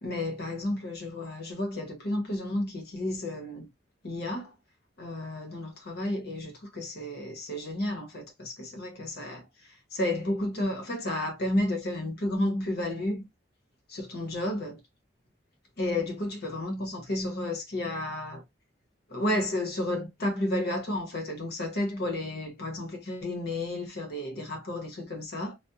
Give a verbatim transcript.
Mais par exemple, je vois, je vois qu'il y a de plus en plus de monde qui utilise euh, l'I A euh, dans leur travail et je trouve que c'est c'est génial en fait parce que c'est vrai que ça ça aide beaucoup de, en fait ça permet de faire une plus grande plus-value sur ton job et euh, du coup tu peux vraiment te concentrer sur euh, ce qui a ouais c'est sur euh, ta plus-value à toi en fait. Donc ça t'aide pour les par exemple écrire des mails, faire des, des rapports, des trucs comme ça.